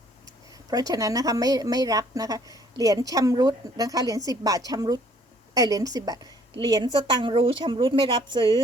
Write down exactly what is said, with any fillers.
เพราะฉะนั้นนะคะไม่ไม่รับนะคะเหรียญชำรุดนะคะเหรียญสิบบาทชำรุดไอเหรียญสิบบาทเหรียญสตังค์รูชำรุดไม่รับซื้อ